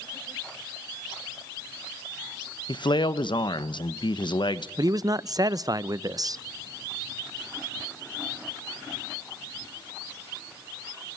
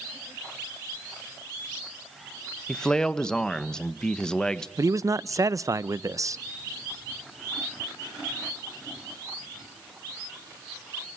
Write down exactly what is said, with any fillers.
He flailed his arms and beat his legs. But he was not satisfied with this.